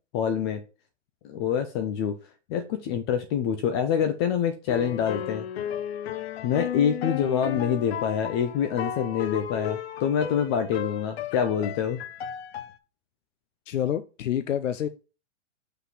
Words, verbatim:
Hall में, वो है संजू। यार कुछ इंटरेस्टिंग पूछो, ऐसा करते हैं ना, हम एक चैलेंज डालते हैं। मैं एक भी जवाब नहीं दे पाया, एक भी आंसर नहीं दे पाया, तो मैं तुम्हें पार्टी दूंगा, क्या बोलते हो? चलो ठीक है, वैसे